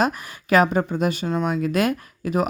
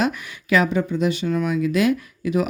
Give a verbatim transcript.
Camera ಪ್ರದರ್ಶನವಾಗಿದೆ. ಇದು